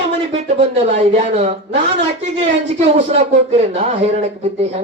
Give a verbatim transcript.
ಮನೆ ಬಿಟ್ಟು ಬಂದಲ್ಲ ಇದ್ಯಾನ ನಾನು ಅಕ್ಕಿಗೆ ಅಂಜಿಕೆ ಉಸಿರಾ ಕೊಡ್ಕರೆ ನಾ ಹೈರಾಣಕ್ಕೆ ಬಿದ್ದೆ.